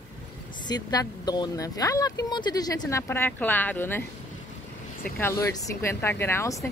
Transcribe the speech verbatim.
Cidadona. Ah, lá tem um monte de gente na praia, claro, né? Esse calor de cinquenta graus tem